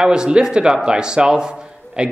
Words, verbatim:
I was lifted up thyself